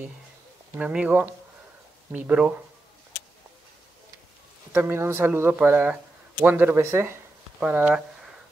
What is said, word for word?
mi amigo, mi bro. También un saludo para Wander B C, para